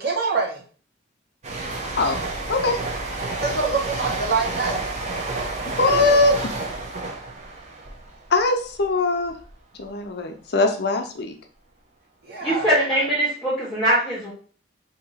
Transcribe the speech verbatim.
Came on already. Oh, okay. Let's go look at the light now. What? I saw July. Wait, so that's last week. Yeah. You said the name of this book is not his.